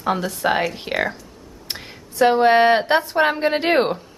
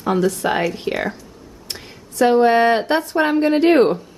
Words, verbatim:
on the side here. So uh, that's what I'm gonna do.